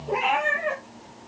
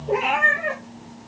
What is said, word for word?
(no speech)